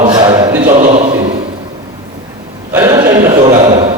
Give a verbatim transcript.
Ini contoh ini. Tanya saya sudah saudara.